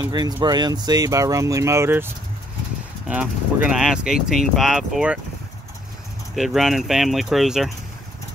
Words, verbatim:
Greensboro N C by Rumley Motors. Uh, we're going to ask eighteen five for it. Good running family cruiser.